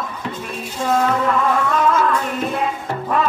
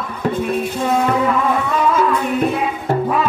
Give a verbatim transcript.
Krishna